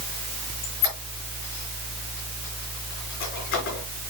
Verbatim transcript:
(no speech)